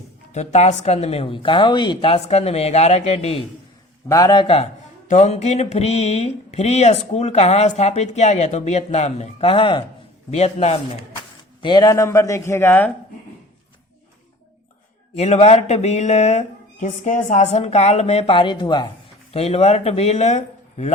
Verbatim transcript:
तो ताशकंद में हुई। कहाँ हुई? ताशकंद में। ग्यारह के डी। बारह का तोंगकिन फ्री फ्री स्कूल कहाँ स्थापित किया गया? तो वियतनाम में। कहाँ? वियतनाम में। तेरह नंबर देखिएगा, इल्बर्ट बिल किसके शासनकाल में पारित हुआ? तो इल्बर्ट बिल